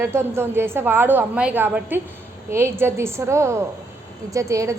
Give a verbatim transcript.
తొంతో చేస్తే వాడు అమ్మాయి కాబట్టి ఏ ఇజ్జత్ తీస్తారో ఇజ్జత్ ఏడ